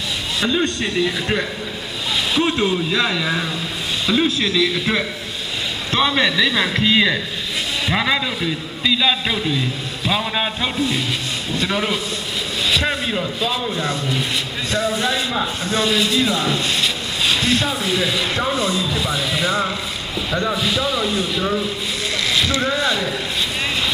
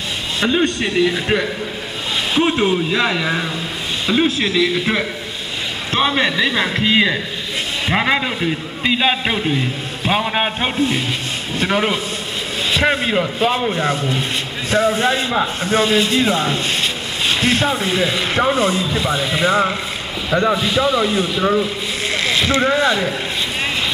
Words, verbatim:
Illusion address. Kudu Yaya. Illusion address. Tome Neman Kia. Tanado Tila Todi. Pavana Todi. Senoro. Camilo, Tamo Yabu. Sarayma, Amilendila. Tisa, down on you, Chibana. I don't be down on you, Senoro.